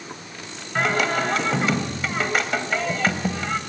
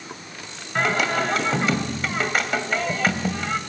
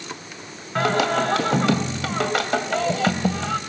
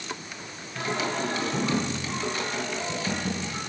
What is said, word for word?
(no speech)